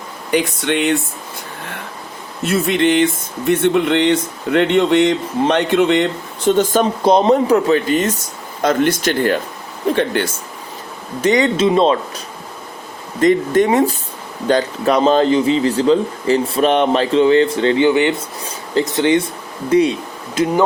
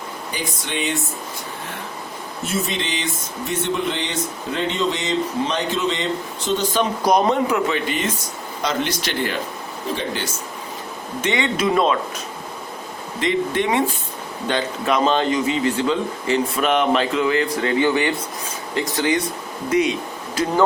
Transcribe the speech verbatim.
X-rays, U V rays, visible rays, radio wave, microwave. So the some common properties are listed here. Look at this. They do not. They they means that gamma, U V, visible, infra, microwaves, radio waves, X-rays. They do not